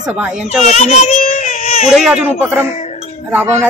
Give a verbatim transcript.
सभा यांच्या वतीने पुढेही अजून उपक्रम राबवण्यात